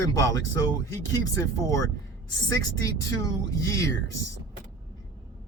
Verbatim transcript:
symbolic, so he keeps it for sixty-two years.